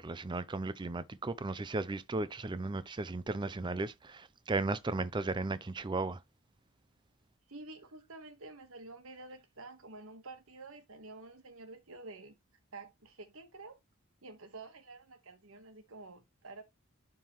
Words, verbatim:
relacionado al cambio climático, pero no sé si has visto, de hecho salió en unas noticias internacionales que hay unas tormentas de arena aquí en Chihuahua. Sí, vi, justamente me salió un video de que estaban como en un partido y salió un señor vestido de ja- jeque, creo, y empezó a bailar una canción así como, tara-